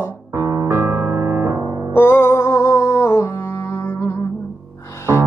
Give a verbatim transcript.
Oh.